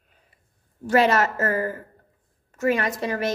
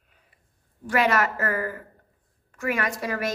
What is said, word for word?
red eye or green eye spinnerbait.